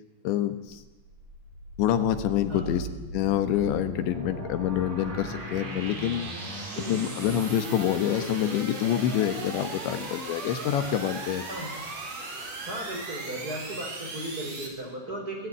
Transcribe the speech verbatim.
अ, थोड़ा-बहुत समय इनको दे सकते हैं और एंटरटेनमेंट अ, मनोरंजन कर सकते हैं अपना। लेकिन मतलब अगर हम जो इसको बहुत ज़्यादा समय देंगे तो वो भी जो है एक तनाव का कारण बन जाएगा। इस पर आप क्या मानते हैं? हाँ, बिल्कुल, मैं भी आपकी बात से पूरी तरीके से सहमत हूँ और देखिए